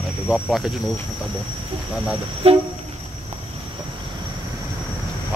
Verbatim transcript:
Aí pegou a placa de novo, tá bom, não dá nada.